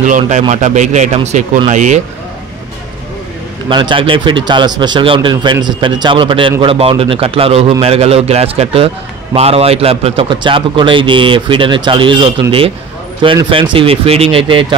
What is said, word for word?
ఇందులో ఉంటాయన్నమాట. Bakery items ఎక్కువ ఉన్నాయి. మన చాక్లెట్ ఫీట్ చాలా స్పెషల్గా ఉంటుంది ఫ్రెండ్స్. పెద్ద చేపలు పెట్టడానికి కూడా బాగుంటుంది. కట్ల, రోహు, మెరగలు, గ్లాస్ కట్, మారవా ఇట్లా ప్రతి ఒక్క చేప కూడా ఇది ఫీడ్ అనేది చాలా యూజ్ అవుతుంది. చూడండి ఫ్రెండ్స్, ఇవి ఫీడింగ్ అయితే